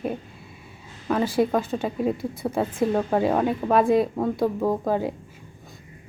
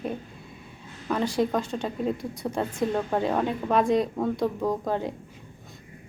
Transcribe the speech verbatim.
মানুষ এই কষ্টটাকে তুচ্ছ তাচ্ছিল্য করে, অনেক বাজে মন্তব্য করে।